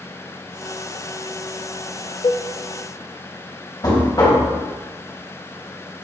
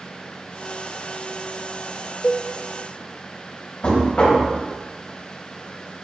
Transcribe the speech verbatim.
(no speech)